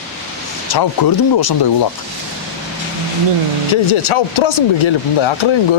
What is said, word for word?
Чабып көрдүңбү ошондой улак? Мен же чабып турасыңбы келип мындай акырын көрүп